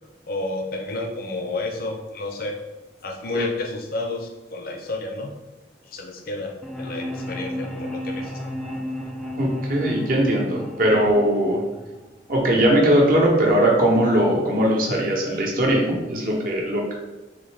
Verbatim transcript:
o terminan como eso, no sé, muy asustados con la historia, ¿no? Se les queda en la experiencia, por lo que me dijiste. Ok, ya entiendo, pero... Ok, ya me quedó claro, pero ahora ¿cómo lo, cómo lo usarías en la historia? Es lo que, lo que